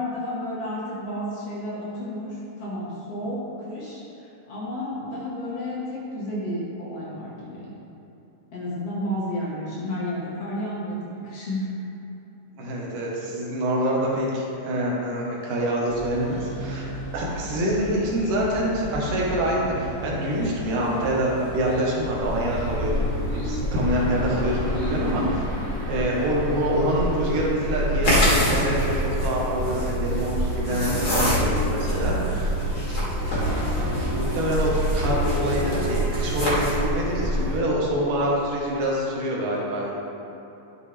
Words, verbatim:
Daha böyle artık bazı şeyler oturmuş. Tamam soğuk, kış ama daha böyle tek düze bir olay var gibi. En azından bazı yerler için. Her yerde kar yağmıyor tabii kışın. Evet, evet, sizin oralarda pek e, kar yağdığı söylenemez. Sizin için zaten aşağı yukarı aynıdır. Ben duymuştum ya, Antalya'da bir arkadaşım vardı, Alanya'da kalıyordu. Siz tam nerede kalıyorsunuz bilmiyorum ama e, o, o, oranın rüzgarı mesela diğer ülkelerde çok daha fazla nedir, omuz gidenler daha fazla mesela. Muhtemelen o kar olayı, şey, kış olayı bilmediğiniz için böyle o sonbahar süreci biraz sürüyor galiba.